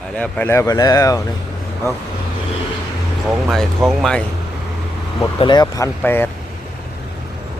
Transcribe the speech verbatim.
ไปแล้วไปแล้วไปแล้วนะเอาของใหม่ของใหม่หมดไปแล้วพันแปด